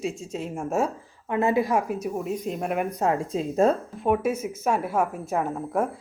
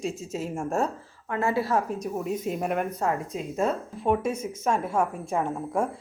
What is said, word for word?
Stitch ചെയ്യുന്നത്. One and half inch കൂടി seam allowance add ചെയ്ത് ഫോർട്ടി സിക്സ് ആൻഡ് ഹാഫ് ഇഞ്ചാണ് നമുക്ക്